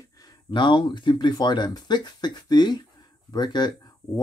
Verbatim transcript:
Now simplify them. six sixty bracket